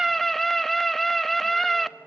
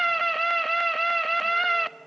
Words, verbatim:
(no speech)